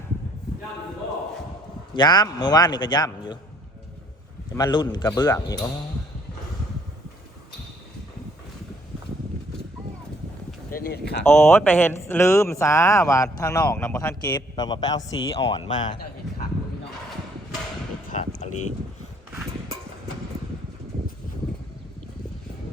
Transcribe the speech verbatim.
ย้ำเมื่อวานนี่ก็ย้ำอยู่จะมาลุ่นกระเบื้องอีกอ๋อโอ้ยไปเห็นลืมซะว่าทางนอกนำบอท่านเก็บแบบว่าไปเอาสีอ่อนมาเห็นขาดเห็นขาดอะไร